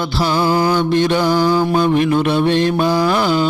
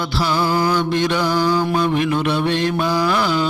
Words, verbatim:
రాధాభిరామ వినురవేమా